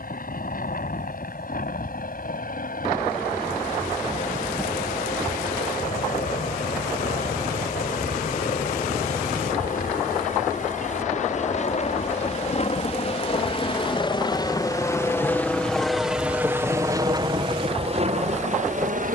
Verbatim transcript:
(no speech)